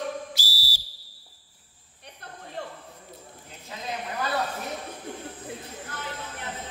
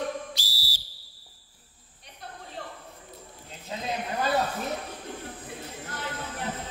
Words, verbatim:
(no speech)